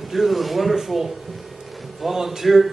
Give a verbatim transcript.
Due to the wonderful volunteer